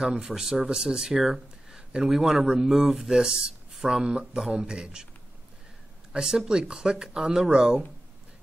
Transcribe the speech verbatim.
come for services here, and we want to remove this from the home page. I simply click on the row